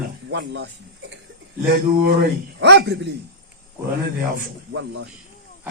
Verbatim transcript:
wallahi la durai ha birbili Qur'ani da yafu wallahi